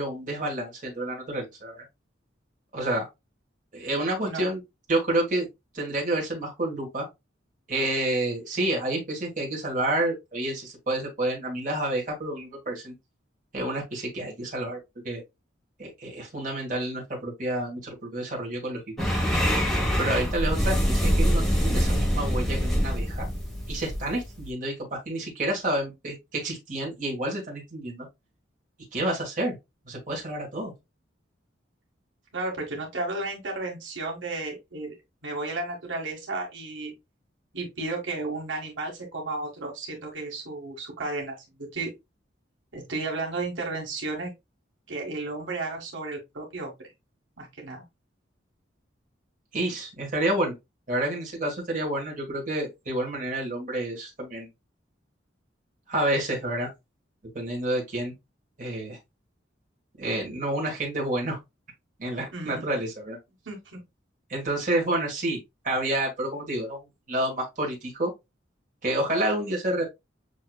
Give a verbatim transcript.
un desbalance dentro de la naturaleza, ¿verdad? O sea, es una cuestión, yo creo que tendría que verse más con lupa. Eh, sí, hay especies que hay que salvar, bien, si se puede, se pueden. A mí las abejas, por ejemplo, me parecen eh, una especie que hay que salvar, porque eh, eh, es fundamental en nuestra propia, nuestro propio desarrollo ecológico. Pero ahorita veo otras especies que no tienen esa misma huella que una abeja y se están extinguiendo y capaz que ni siquiera saben que que existían y igual se están extinguiendo. ¿Y qué vas a hacer? No se puede salvar a todos. Claro, pero yo no te hablo de una intervención de eh, me voy a la naturaleza y, y pido que un animal se coma a otro, siendo que es su, su cadena. Yo estoy, estoy hablando de intervenciones que el hombre haga sobre el propio hombre, más que nada. Y estaría bueno. La verdad que en ese caso estaría bueno. Yo creo que de igual manera el hombre es también, a veces, ¿verdad? Dependiendo de quién, eh, eh, no un agente bueno en la Ujú. naturaleza, ¿verdad? Entonces, bueno, sí, había, pero como te digo, ¿no? Un lado más político que ojalá algún día se, re-